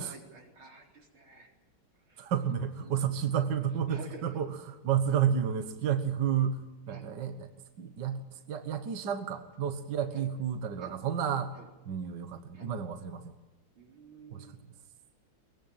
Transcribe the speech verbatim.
多分ね、お察しいただけると思うんですけども、松川牛のね、すき焼き風、なんかえ、すき焼き、や焼きしゃぶかのすき焼き風タレとか、そんなメニュー良かった。今でも忘れません。美味しかったです。